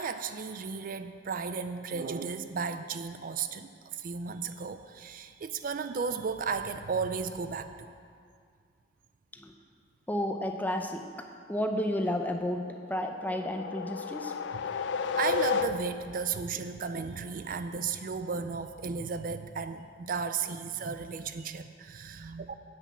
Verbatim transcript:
Actually reread Pride and Prejudice by Jane Austen a few months ago. It's one of those books I can always go back to. Oh, a classic. What do you love about Pri- Pride and Prejudice? I love the wit, the social commentary, and the slow burn of Elizabeth and Darcy's uh, relationship.